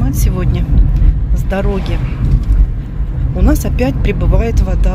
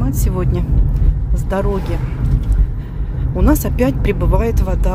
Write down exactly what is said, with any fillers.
Сегодня с дороги у нас опять прибывает вода.